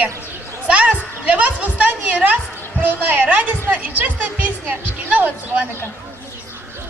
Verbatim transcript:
Зараз для вас в останній раз пролунає радісна і чиста пісня шкільного дзвоника.